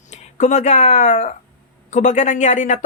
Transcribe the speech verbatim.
Kumbaga kumbaga nangyari na 'to